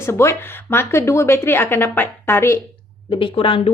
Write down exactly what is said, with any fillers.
tersebut, maka dua bateri akan dapat tarik lebih kurang